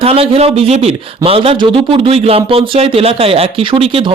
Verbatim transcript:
থানা ঘেরাও বিজেপির। মালদার যদুপুর দুই গ্রাম পঞ্চায়েত এলাকায় এক কিশোরীকে